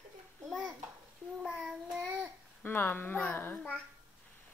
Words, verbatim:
Mama. Mama. Mama.